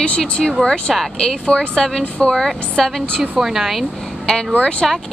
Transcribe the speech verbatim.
Introduce you to Rorschach, A four seven four seven two four nine, and Rorschach